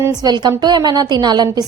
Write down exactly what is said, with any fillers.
friends, welcome to ఏమైనా తినాలనిపిస్తుంది